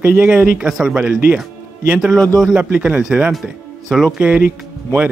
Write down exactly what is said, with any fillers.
que llega Eric a salvar el día, y entre los dos le aplican el sedante, solo que Eric muere.